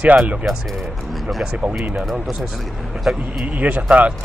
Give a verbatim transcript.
Lo que hace lo que hace Paulina, ¿no? Entonces, está, y, y ella está